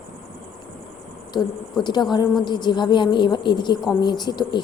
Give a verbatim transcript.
তো প্রতিটা ঘরের মধ্যে যেভাবে আমি এদিকে কমিয়েছি, তো